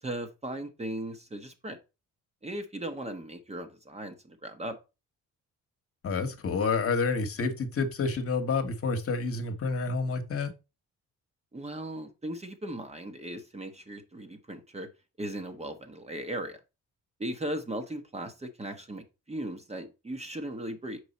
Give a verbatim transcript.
To find things to just print if you don't want to make your own designs from the ground up. Oh, that's cool. Are, are there any safety tips I should know about before I start using a printer at home like that? Well, things to keep in mind is to make sure your three D printer is in a well ventilated area because melting plastic can actually make fumes that you shouldn't really breathe.